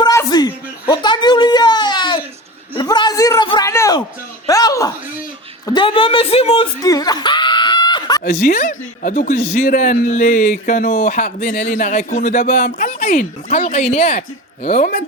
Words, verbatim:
براسي وطاقوا لي البرازيل رفعناه يلا دابا ماشي مشكل. اجيال هذوك الجيران اللي كانوا حاقدين علينا غيكونوا دابا مقلقين مقلقين ياك هما